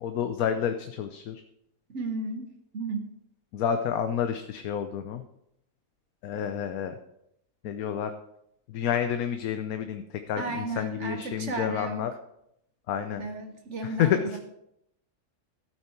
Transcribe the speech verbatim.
O da uzaylılar için çalışır. Hımm. Hı hı. Zaten anlar işte şey olduğunu. Eee, ne diyorlar? Dünyaya dönemeyeceğini, ne bileyim, tekrar insan Aynen, gibi artık yaşayamayacağını çare anlar. yok. Aynen. Evet, gemiden uzak.